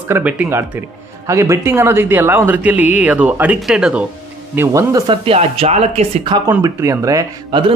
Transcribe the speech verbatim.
Betting ಆಡ್ತೀರಿ. ಹಾಗೆ betting ಅನ್ನೋದು ಇದೆಯಲ್ಲ, ಒಂದು ರೀತಿಯಲ್ಲಿ ಅದು ಅಡಿಕ್ಟೆಡ್. ಅದು ನೀವು ಒಂದು ಸರ್ತಿ ಆ ಜಾಲಕ್ಕೆ ಸಿಕ್ಕಾಕೊಂಡು ಬಿಟ್ರಿ ಅಂದರೆ ಅದರಿಂದ